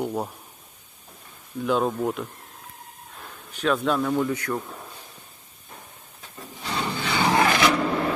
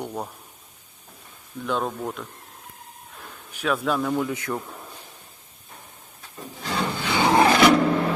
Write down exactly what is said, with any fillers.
для роботи. Зараз глянемо лючок.